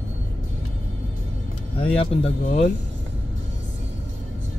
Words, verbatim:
Hurry up on the goal.